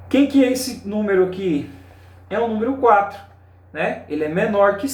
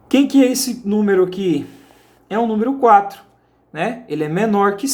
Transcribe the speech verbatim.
Quem que é esse número aqui? É o número quatro, né? Ele é menor que